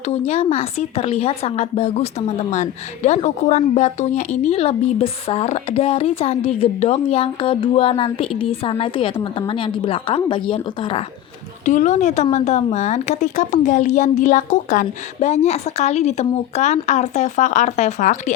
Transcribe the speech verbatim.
Batunya masih terlihat sangat bagus teman-teman, dan ukuran batunya ini lebih besar dari Candi Gedong yang kedua nanti di sana itu ya teman-teman, yang di belakang bagian utara. Dulu nih teman-teman, ketika penggalian dilakukan banyak sekali ditemukan artefak-artefak di